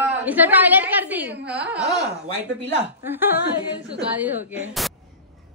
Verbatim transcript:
इसे टॉयलेट कर दी। हाँ व्हाइट पे पीला। ये सुखा दी होके